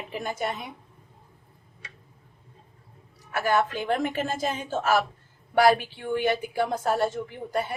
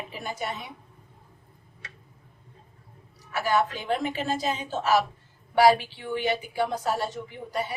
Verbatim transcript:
Add करना चाहें। अगर आप फ्लेवर में करना चाहें तो आप बारबेक्यू या टिक्का मसाला जो भी होता है